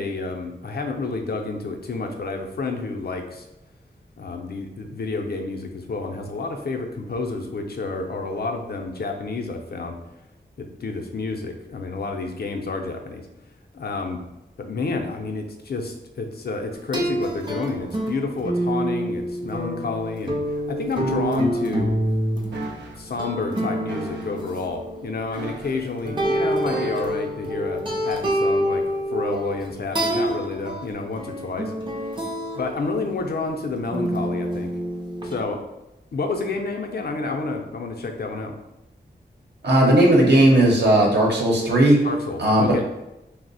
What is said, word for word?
Um, I haven't really dug into it too much, but I have a friend who likes um, the, the video game music as well and has a lot of favorite composers, which are, are a lot of them Japanese, I've found, that do this music. I mean, a lot of these games are Japanese. Um, but man, I mean, it's just, it's uh, it's crazy what they're doing. It's beautiful, it's haunting, it's melancholy, and I think I'm drawn to somber type music overall. You know, I mean, occasionally, you know, it might be all right to hear a happy song like Pharrell Williams Happy, not really though, you know, once or twice. But I'm really more drawn to the melancholy, I think. So, what was the game name again? I mean, I wanna, I wanna check that one out. Uh, the name of the game is uh, Dark Souls three. Dark Souls. Um, okay.